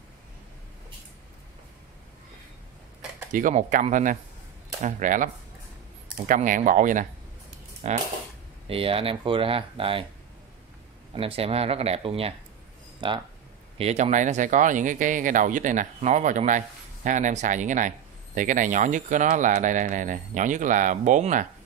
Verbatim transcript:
Chỉ có một trăm thôi nè, à, rẻ lắm, một trăm ngàn bộ vậy nè. Đó. Thì anh em khui ra ha, đây anh em xem ha, rất là đẹp luôn nha. Đó, thì ở trong đây nó sẽ có những cái cái, cái đầu dít này nè, nối vào trong đây ha. Anh em xài những cái này thì cái này nhỏ nhất của nó là đây đây này này, nhỏ nhất là bốn nè,